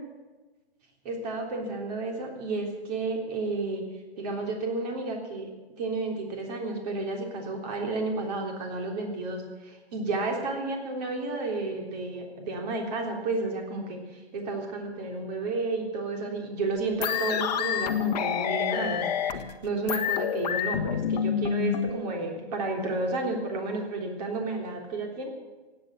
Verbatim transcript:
Estaba pensando eso y es que, eh, digamos, yo tengo una amiga que tiene veintitrés años, pero ella se casó a- el año pasado, se casó a los veintidós y ya está viviendo una vida de, de, de ama de casa, pues, o sea, como que está buscando tener un bebé y todo eso así, y yo lo siento todos los pasos, o sea, como que muy lejanos. No es una cosa que digo, no, pero es que yo quiero esto como de- para dentro de dos años, por lo menos proyectándome a la edad que ella tiene.